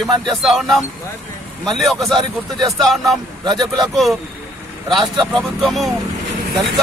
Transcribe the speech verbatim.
Demand చేస్తా ఉన్నాం. మళ్ళీ ఒకసారి గుర్తు చేస్తా ఉన్నాం ప్రజలకు, రాష్ట్ర ప్రభుత్వము దళిత